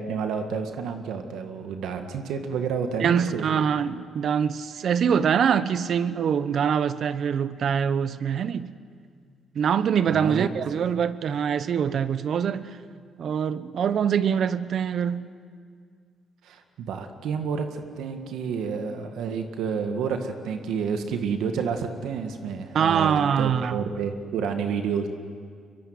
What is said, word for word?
करने वाला होता है, उसका नाम क्या होता है, वो डांसिंग चेयर वगैरह होता है ना डांस, उसको। हाँ हाँ, डांस ऐसे ही होता है ना कि सिंग वो गाना बजता है फिर रुकता है वो, उसमें है नहीं। नाम तो नहीं पता मुझे हाँ कैजुअल, बट हाँ ऐसे ही होता है कुछ बहुत सारे। और और कौन से गेम रख सकते हैं अगर। बाकी हम वो रख सकते हैं कि अ, एक वो रख सकते हैं कि उसकी वीडियो चला सकते हैं इसमें, अ, लैपटॉप हाँ, पे पुरानी वीडियो।